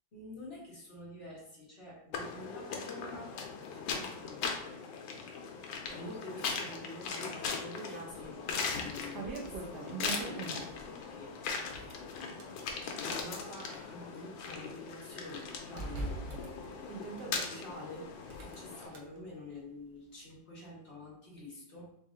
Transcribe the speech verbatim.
Non è che sono diversi, cioè un lato sopra è molte persone che non si fanno il naso. Aver portato un grande contatto. La mappa è un'indicazione inventato ufficiale che c'è stato più o meno nel cinquecento avanti Cristo